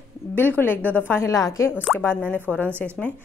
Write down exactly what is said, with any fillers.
बिल्कुल एक दो दफ़ा हिला के उसके बाद मैंने फ़ौरन से इसमें